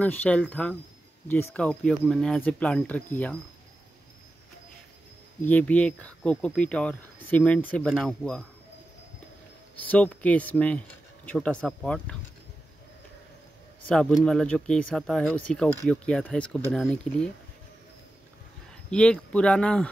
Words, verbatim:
Shell था जिसका उपयोग मैंने एज ए प्लांटर किया। ये भी एक कोकोपीट और सीमेंट से बना हुआ सोप केस में छोटा सा पॉट, साबुन वाला जो केस आता है उसी का उपयोग किया था इसको बनाने के लिए। ये एक पुराना